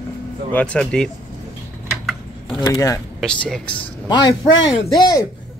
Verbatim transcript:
What's up, Deep? What do we got? There's six. My friend, Deep!